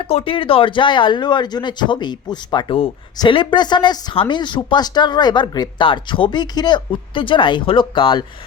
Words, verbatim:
কোটির দরজায় আল্লু অর্জুনের ছবি পুষ্পা টু সেলিব্রেশনে সামিল সুপারস্টাররা এবার গ্রেপ্তার। ছবি ঘিরে উত্তেজনায় হলো কাল।